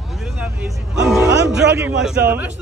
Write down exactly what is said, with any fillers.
If he doesn't have A C, I'm, I'm drugging myself.